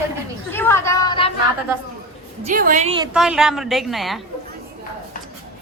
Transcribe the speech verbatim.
जे भयो नि तैँले राम्रो देख्न यहाँ